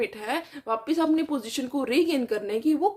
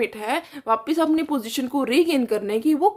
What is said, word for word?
है वापस अपनी पोजीशन को रीगेन करने की, वो